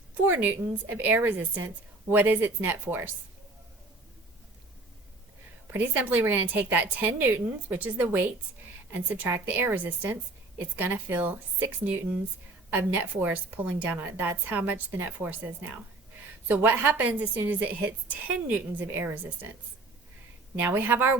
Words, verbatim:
four newtons of air resistance, what is its net force? Pretty simply, we're going to take that ten newtons, which is the weight, and subtract the air resistance. It's going to feel six newtons of net force pulling down on it. That's how much the net force is now. So what happens as soon as it hits ten newtons of air resistance? Now we have our